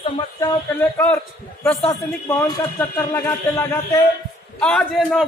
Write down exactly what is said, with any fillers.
समस्याओं को लेकर प्रशासनिक भवन का चक्कर लगाते लगाते आज ये